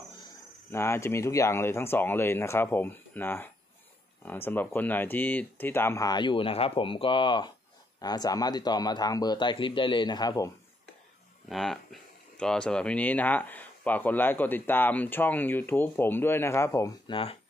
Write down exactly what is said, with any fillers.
นะจะมีทุกอย่างเลยทั้งสองเลยนะครับผมนะสำหรับคนไหนที่ที่ตามหาอยู่นะครับผมก็นะสามารถติดต่อมาทางเบอร์ใต้คลิปได้เลยนะครับผมนะก็สำหรับวันนี้นะฮะฝากกดไลค์กดติดตามช่อง ยูทูบ ผมด้วยนะครับผมนะ